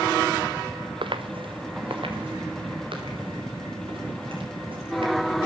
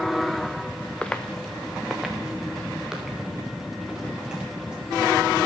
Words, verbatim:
(no speech)